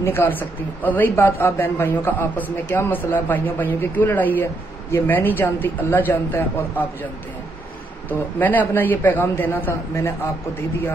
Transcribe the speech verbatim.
निकाल सकती हूँ। और रही बात आप बहन भाइयों का आपस में क्या मसला है, भाइयों भाइयों की क्यों लड़ाई है, ये मैं नहीं जानती, अल्लाह जानता है और आप जानते हैं। तो मैंने अपना ये पैगाम देना था, मैंने आपको दे दिया।